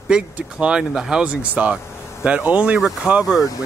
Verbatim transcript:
big decline in the housing stock that only recovered when